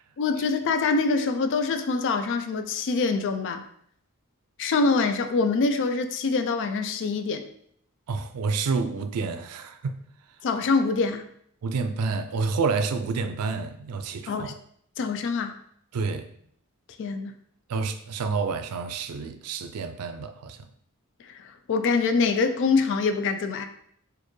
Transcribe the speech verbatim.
我觉得大家那个时候都是从早上什么七点钟吧，上了晚上，我们那时候是七点到晚上十一点，哦，我是五点，早上五点啊。五点半，我后来是五点半要起哦，床，早上啊，对，天呐，要是上到晚上十十点半吧，好像。我感觉哪个工厂也不敢这么爱。